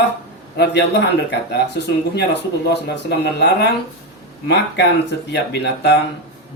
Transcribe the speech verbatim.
radhiyallahu anhu berkata, sesungguhnya Rasulullah sallallahu alaihi wasallam melarang makan setiap binatang